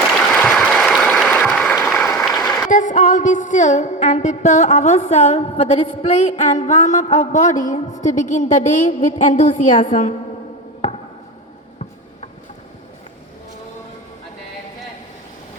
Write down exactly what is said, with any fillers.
Let us all be still and prepare ourselves for the display and warm up our bodies to begin the day with enthusiasm.